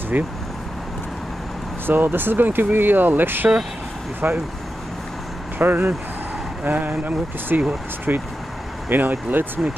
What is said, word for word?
view. So this is going to be a lecture. If I turn and I'm going to see what street, you know, it lets me